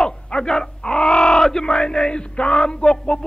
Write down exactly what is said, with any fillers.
अगर आज मैंने इस काम को कबूल